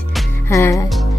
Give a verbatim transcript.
হ্যাঁ